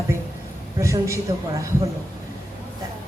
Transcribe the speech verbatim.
প্রশংসিত করা হলো।